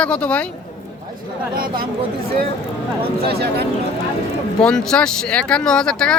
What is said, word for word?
কত ভাই? দাম পঞ্চাশ একান্ন হাজার টাকা